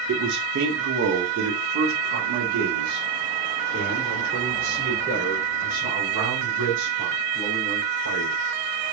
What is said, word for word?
It was faint glow that at first caught my gaze, and on turning to see it better, I saw a round red spot glowing like fire.